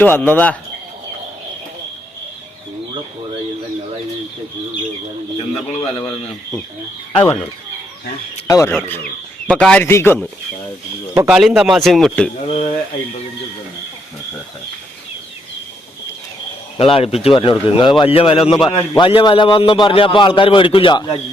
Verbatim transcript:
ഇട്ട് വന്നതാ. അത് പറഞ്ഞു അത് പറഞ്ഞു ഇപ്പൊ കാര്യത്തേക്ക് വന്ന് ഇപ്പൊ കളിയും തമാശയും വിട്ട് നിങ്ങൾ അടുപ്പിച്ച് പറഞ്ഞു കൊടുക്കും. നിങ്ങൾ വലിയ വില ഒന്നും വലിയ വില ഒന്നും പറഞ്ഞപ്പോ ആൾക്കാർ മേടിക്കില്ല.